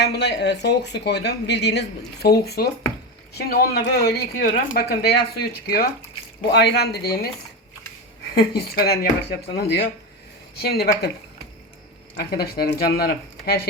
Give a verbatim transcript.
Ben buna e, soğuk su koydum. Bildiğiniz soğuk su. Şimdi onunla böyle yıkıyorum. Bakın beyaz suyu çıkıyor. Bu ayran dediğimiz. Yusuf Eren yavaş yapsana diyor. Şimdi bakın. Arkadaşlarım, canlarım. Her şey